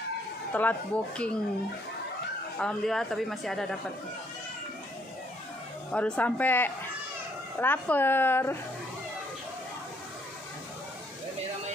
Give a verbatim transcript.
telat booking. Alhamdulillah, tapi masih ada dapat. Baru sampai, lapar.